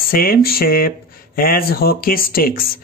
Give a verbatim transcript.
same shape as hockey sticks.